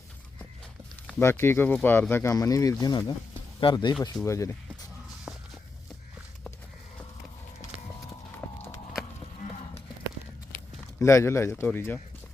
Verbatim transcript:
ਬਾਕੀ ਕੋਈ ਵਪਾਰ ਦਾ ਕੰਮ ਨਹੀਂ ਵੀਰ ਜੀ ਉਹਨਾਂ ਦਾ, ਘਰ ਦੇ ਹੀ ਪਸ਼ੂ ਆ ਜਿਹੜੇ। ਲੈ ਜਾਓ ਲੈ ਜਾਓ ਤੋਰੀ ਜਾਓ।